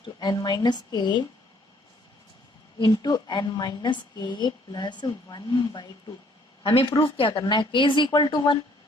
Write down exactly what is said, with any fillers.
to n minus k into n minus k plus one by to. हमें proof क्या करना है, k is equal to one,